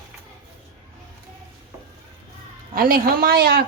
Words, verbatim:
અને હમાય આ